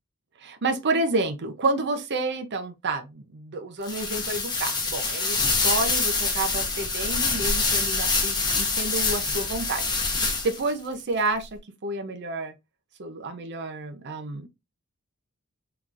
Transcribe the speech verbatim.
Mas, por exemplo, quando você então tá, d usando o exemplo aí do carro, bom, ele escolhe, você acaba cedendo mesmo tendo na e sendo a sua vontade. Depois você acha que foi a melhor solu a melhor, hã